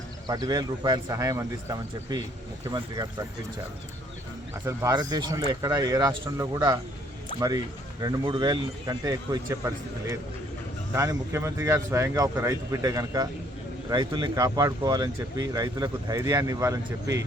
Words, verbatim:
పదివేల రూపాయల సహాయం అందిస్తామని చెప్పి ముఖ్యమంత్రి గారు ప్రకటించారు. అసలు భారతదేశంలో ఎక్కడా ఏ రాష్ట్రంలో కూడా మరి రెండు మూడు వేలు కంటే ఎక్కువ ఇచ్చే పరిస్థితి లేదు. కానీ ముఖ్యమంత్రి గారు స్వయంగా ఒక రైతు బిడ్డ కనుక రైతుల్ని కాపాడుకోవాలని చెప్పి రైతులకు ధైర్యాన్ని ఇవ్వాలని చెప్పి